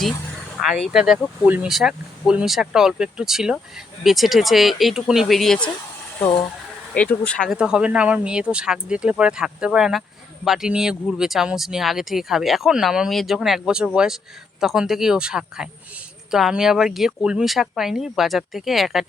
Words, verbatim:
আর এটা দেখো কলমি শাক, কলমি শাকটা অল্প একটু ছিল, বেছে ঠেছে এইটুকুনি বেরিয়েছে। তো এইটুকু শাকে তো হবে না, আমার মেয়ে তো শাক দেখলে পরে থাকতে পারে না, বাটি নিয়ে ঘুরবে চামচ নিয়ে, আগে থেকে খাবে। এখন না, আমার মেয়ের যখন এক বছর বয়স তখন থেকেই ও শাক খায়। তো আমি আবার গিয়ে কলমি শাক পাইনি, বাজার থেকে এক আটি